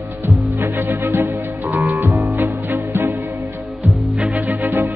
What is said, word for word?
(no speech)